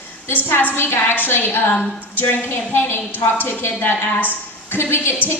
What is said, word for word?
This past week, I actually, um, during campaigning, talked to a kid that asked, could we get tickets